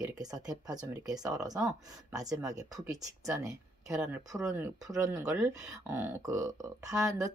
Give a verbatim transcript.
이렇게 해서 대파 좀 이렇게 썰어서 마지막에 푸기 직전에 계란을 풀은, 풀은 걸, 어, 그, 파 넣,